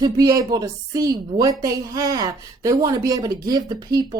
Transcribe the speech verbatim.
to be able to see what they have. They want to be able to give the people